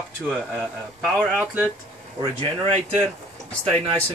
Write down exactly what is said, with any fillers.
to a, a, a power outlet or a generator, stay nice and